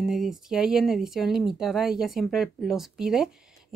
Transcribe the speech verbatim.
Si hay en edición limitada, ella siempre los pide.